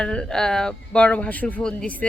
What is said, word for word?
বড় ভাসুর ফোন দিছে,